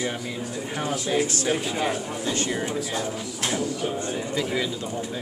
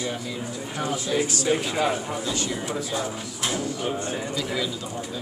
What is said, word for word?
I mean, how have they accepted this year and uh, figure into the whole thing?